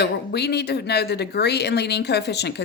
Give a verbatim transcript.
We need to know the degree and leading coefficient,